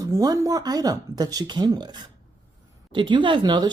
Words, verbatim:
One more item that she came with. Did you guys know that